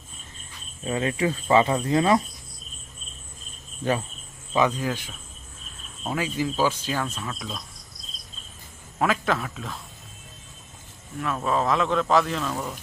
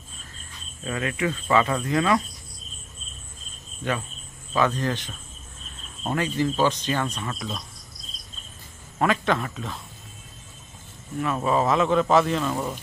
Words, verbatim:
এবার একটু পাটা ধুয়ে নাও, যাও পা ধুয়ে এসো। অনেক দিন পর শ্রিয়াংশ হাঁটলো, অনেকটা হাঁটলো। না বাবা, ভালো করে পা ধুয়ে নাও বাবা।